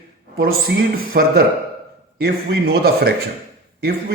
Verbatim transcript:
proceed further if we know the fraction. If we